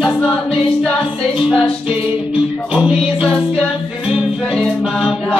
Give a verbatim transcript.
Das Wort nicht, dass ich verstehe, warum dieses Gefühl für immer bleibt.